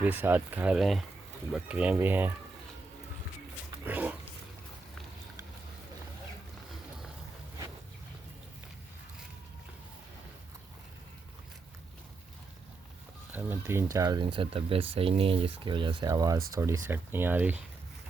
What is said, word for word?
भी साथ खा रहे हैं, बकरियां भी हैं। हमें तीन चार दिन से तबीयत सही नहीं है, जिसकी वजह से आवाज़ थोड़ी सेट नहीं आ रही।